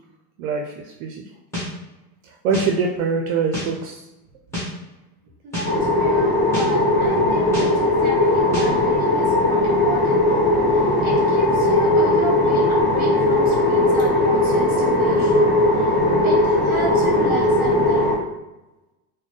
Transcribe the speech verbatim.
Life is busy. Why should they prioritize books? That's fair, but I think that's exactly why reading is more important. It gives you a your brain a break from screens and constant stimulation. It helps you relax and think.